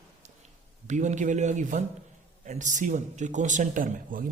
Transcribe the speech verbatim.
B one की value आ गई one and C one जो कांस्टेंट टर्म है वो आ गई